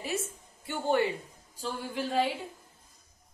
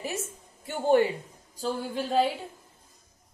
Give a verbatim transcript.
is cuboid. So we will write